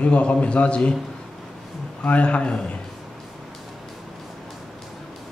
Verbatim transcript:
呢個海綿沙子揩一揩佢。